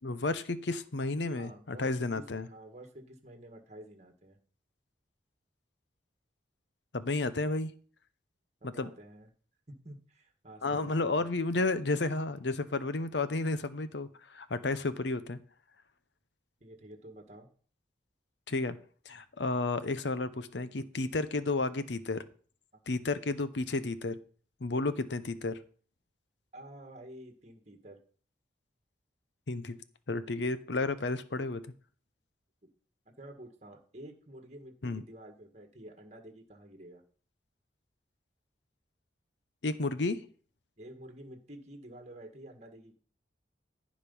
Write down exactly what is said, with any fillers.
वर्ष के किस महीने हाँ, में अट्ठाईस वर्ष के दिन किस आते हैं? हाँ वर्ष के किस महीने में अट्ठाईस दिन आते हैं? सब में ही आते हैं भाई। सब में आते मतलब हैं। हाँ, हाँ, सही है। मतलब और भी मुझे जैसे, हाँ जैसे फरवरी में तो आते ही नहीं सब में, तो अट्ठाईस से ऊपर ही होते हैं। ठीक है, ठीक है, तुम बताओ। ठीक है। अ, एक सवाल और पूछते हैं कि तीतर के दो आगे तीतर, तीतर के दो पीछे तीतर, बोलो कितने तीतर? आ ये तीन तीतर। तीन तीतर, चलो ठीक है, लग रहा है पहले से पढ़े हुए थे। अच्छा, मैं पूछता हूँ, एक मुर्गी मिट्टी की हम्म। दीवार पे बैठी है, अंडा देगी कहाँ गिरेगा? एक मुर्गी। एक मुर्गी मिट्टी की दीवार पे बैठी है, अंडा देगी